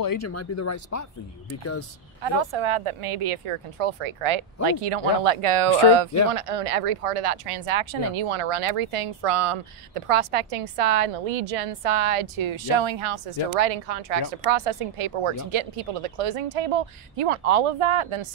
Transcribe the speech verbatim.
agent might be the right spot for you because I'd also know, add that maybe if you're a control freak, right? Ooh, like you don't want to yeah. let go sure, of, you yeah. want to own every part of that transaction yeah. and you want to run everything from the prospecting side and the lead gen side to showing yeah. houses yeah. to writing contracts yeah. to processing paperwork yeah. to getting people to the closing table. If you want all of that, then